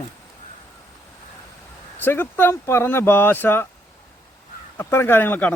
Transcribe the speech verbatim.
ചെകുത്താൻ പറഞ്ഞ ഭാഷ അത്തരം കാര്യങ്ങളൊക്കെ